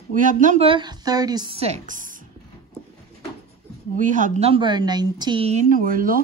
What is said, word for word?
We have number thirty-six. We have number nineteen. We're looking